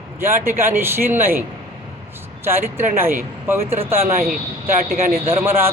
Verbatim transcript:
ज्या ठिकाणी शील नाही, चारित्र्य नाही, पवित्रता नाही, त्या ठिकाणी धर्म राहत